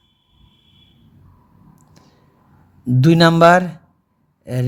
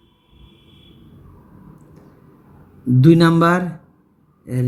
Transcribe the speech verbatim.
দুই নাম্বার